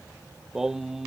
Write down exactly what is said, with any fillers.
Boom.